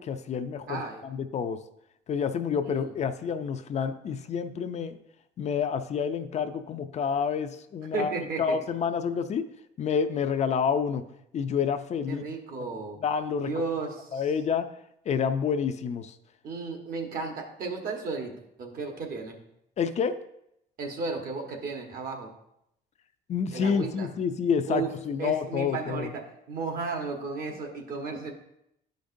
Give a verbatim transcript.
que hacía el mejor Ay, flan de todos. Pero ya se murió, pero hacía unos flan y siempre me, me hacía el encargo como cada vez, una, cada dos semanas o algo así, me, me regalaba uno. Y yo era qué feliz, rico. flan, lo recomendaba a Dios. ella, eran buenísimos. Mm, me encanta. ¿Te gusta el suerito? ¿Qué, qué tiene? ¿El qué? El suero que, vos- que tiene abajo. Mm, El Sí, sí, agüita. sí, sí, exacto, Uf, sí, no, es mi todo, parte todo. favorita. Mojarlo con eso y comerse.